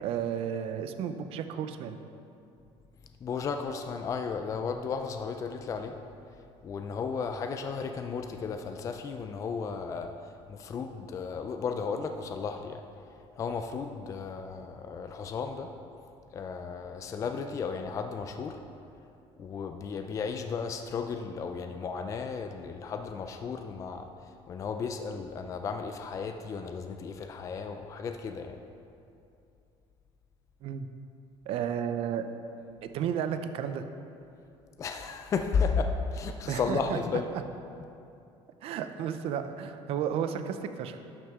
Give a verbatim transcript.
آه اسمه بوك جاك هورسمان. بوجاك هورسمان، ايوه ده برضه واحده صاحبتي قالت لي عليه، وان هو حاجه شبه ريكان مورتي كده فلسفي، وان هو مفروض برضه هقول لك وصلح لي يعني هو مفروض الحصان ده سيلبرتي او يعني حد مشهور، وبيعيش بقى ستراجل او يعني معاناه الحد المشهور مع ان هو بيسال انا بعمل ايه في حياتي وانا لازمتي ايه في الحياه وحاجات كده يعني. مم. آه... انت مين اللي قال لك الكلام ده؟ صلح لي طيب. بس لا، هو هو ساركاستيك فشخ.